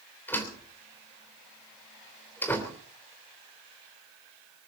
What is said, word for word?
(no speech)